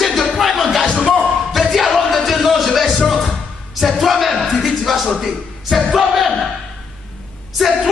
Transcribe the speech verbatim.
Je te prends un engagement de dire à l'homme de Dieu, non, je vais chanter. C'est toi-même qui dis que tu vas chanter. C'est toi-même. C'est toi.